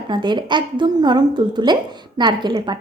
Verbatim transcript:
আপনাদের একদম নরম তুলতুলে নারকেলের পাটি